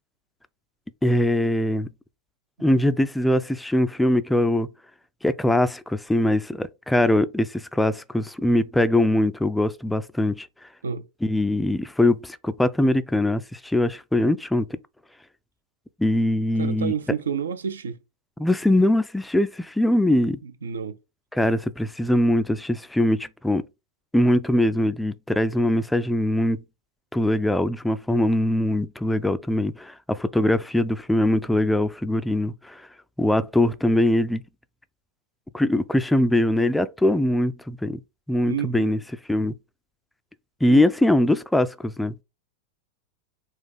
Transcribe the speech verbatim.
É, um dia desses eu assisti um filme que eu que é clássico assim, mas cara, esses clássicos me pegam muito, eu gosto bastante. Hum. E foi o Psicopata Americano. Eu assisti, eu acho que foi anteontem. Cara, tá aí E um filme que eu não assisti. você não assistiu esse filme? Não. Cara, você precisa muito assistir esse filme, tipo, muito mesmo. Ele traz uma mensagem muito legal, de uma forma muito legal também. A fotografia do filme é muito legal, o figurino. O ator também, ele. O Cri- o Christian Bale, né? Ele atua muito bem, muito Hum. bem nesse filme. E assim, é um dos clássicos, né?